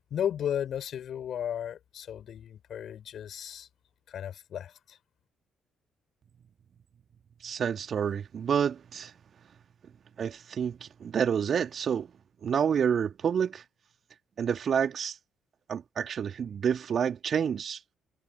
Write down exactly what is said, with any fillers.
No blood, no civil war, so the emperor just kind of left. Sad story. But I think that was it. So now we are a republic, and the flags, um, actually, the flag changed.